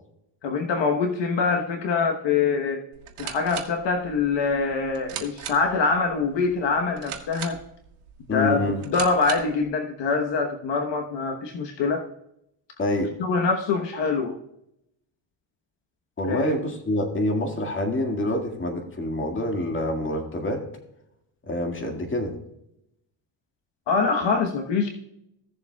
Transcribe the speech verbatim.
طب انت موجود فين بقى الفكره في في الحاجه نفسها بتاعت ال- ساعات العمل وبيئه العمل نفسها؟ انت امم بتتدرب عادي جدا، تتهزأ تتمرمط، ما فيش مشكله. ايوه. الشغل نفسه مش حلو. والله بص، هي هي مصر حاليا دلوقتي في مد- في الموضوع المرتبات، آه، مش قد كده. اه لا خالص، ما فيش.